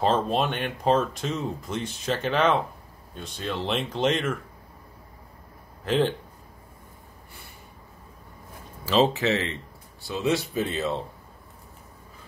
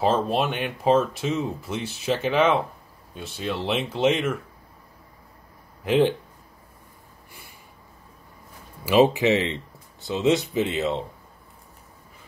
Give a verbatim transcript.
part one and part two. Please check it out. You'll see a link later. Hit it. Okay, so this video